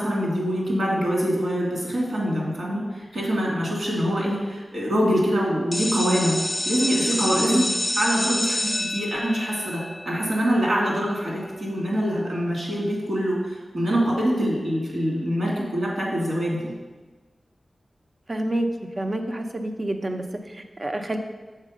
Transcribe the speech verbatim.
مثلا مديهولي يمكن بعد الجواز يتغير، بس خايفه اندم، فاهمه؟ خايفه ما ما اشوفش ان هو ايه راجل كده وليه قوامه. لازم يبقى في قوامه، لازم قاعده ضرب في حاجات كتير. انا مش حاسه ده، انا حاسه ان انا اللي قاعده ضرب في حاجات كتير، وان انا اللي هبقى ماشيه البيت كله، وان انا مقابله المركب كلها بتاعت الزواج دي. فهماكي فهماكي حاسه بيكي جدا، بس آه، خلي